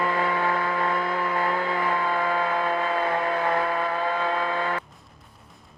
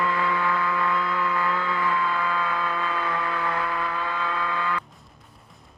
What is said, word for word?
(no speech)